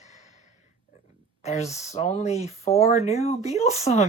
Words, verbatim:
there's only four new Beatles songs.